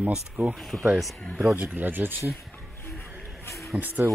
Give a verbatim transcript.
mostku. Tutaj jest brodzik dla dzieci. Z tyłu